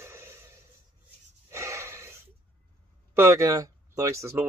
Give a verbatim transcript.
Burger, nice, there's not